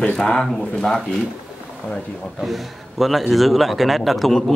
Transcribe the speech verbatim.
phẩy ba, một phẩy ba ký. Vâng, lại giữ lại cái nét đặc thù